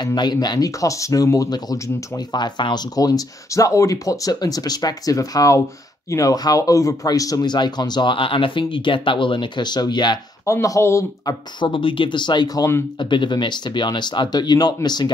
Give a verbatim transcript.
a nightmare, and he costs no more than like one hundred twenty-five thousand coins. So that already puts it into perspective of how, you know, how overpriced some of these icons are, and I think you get that with Lineker. So yeah, on the whole, I'd probably give this icon a bit of a miss, to be honest. I don't, you're not missing